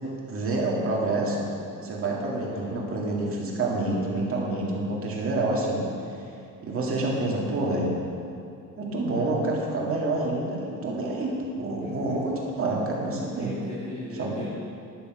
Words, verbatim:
vê o progresso, você vai progredindo, progredir fisicamente, mentalmente, no contexto geral, assim. E você já pensa, pô, velho, eu tô bom, eu quero ficar melhor ainda, e não tô nem aí, pô, vou, vou continuar, eu quero mais saber, Tem aquele, sabe?